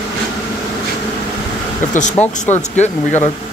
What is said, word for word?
If the smoke starts getting, we gotta